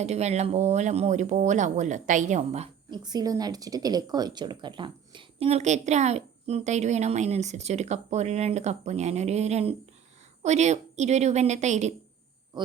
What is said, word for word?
ഒരു വെള്ളം പോലെ മോര് പോലെ ആവുമല്ലോ തൈരാകുമ്പോൾ. മിക്സിയിലൊന്ന് അടിച്ചിട്ട് ഇതിലേക്ക് ഒഴിച്ച് കൊടുക്കാം കേട്ടോ. നിങ്ങൾക്ക് എത്ര തൈര് വേണം അതിനനുസരിച്ച് ഒരു കപ്പ് ഒരു രണ്ട് കപ്പ് ഞാനൊരു രണ്ട് ഒരു ഇരുപത് രൂപേൻ്റെ തൈര്